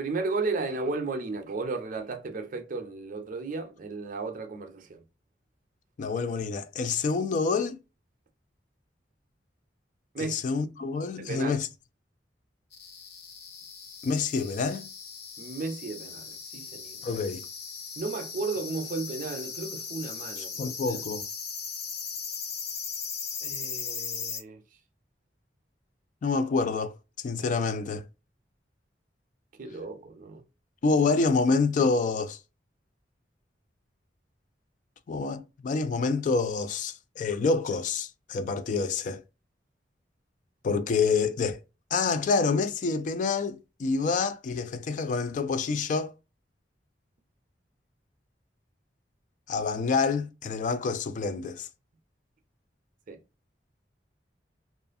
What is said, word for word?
El primer gol era de Nahuel Molina, que vos lo relataste perfecto el otro día en la otra conversación. Nahuel Molina. El segundo gol. El Messi. segundo gol De es de penal. Messi. ¿Messi de penal? Messi de penal, sí señor. Ok. No me acuerdo cómo fue el penal, creo que fue una mano. Tampoco. Eh, No me acuerdo, sinceramente. qué loco, ¿no? Tuvo varios momentos. Tuvo va- varios momentos eh, locos el partido ese. Porque. de- Ah, claro, Messi de penal y va y le festeja con el Topo Gillo a Van Gaal en el banco de suplentes. Sí.